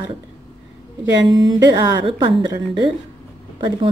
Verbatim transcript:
ആറ് രണ്ട് ആറ് പന്ത്രണ്ട് പതിമൂന്ന്